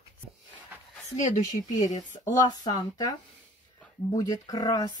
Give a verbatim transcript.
Следующий перец Ла Санта будет красный.